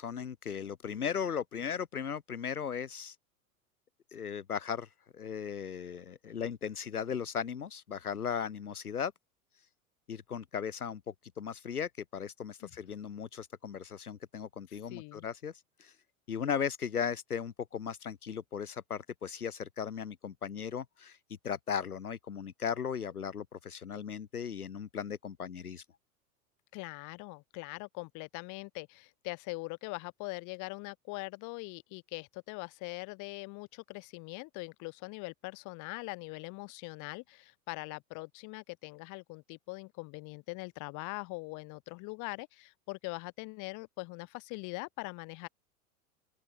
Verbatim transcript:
razón en que lo primero, lo primero, primero, primero es eh, bajar eh, la intensidad de los ánimos, bajar la animosidad, ir con cabeza un poquito más fría, que para esto me está sirviendo mucho esta conversación que tengo contigo, muchas Sí, gracias. Y una vez que ya esté un poco más tranquilo por esa parte, pues sí, acercarme a mi compañero y tratarlo, ¿no? Y comunicarlo y hablarlo profesionalmente y en un plan de compañerismo. claro, claro, completamente. Te aseguro que vas a poder llegar a un acuerdo y, y que esto te va a ser de mucho crecimiento, incluso a nivel personal, a nivel emocional, para la próxima que tengas algún tipo de inconveniente en el trabajo o en otros lugares, porque vas a tener pues una facilidad para manejar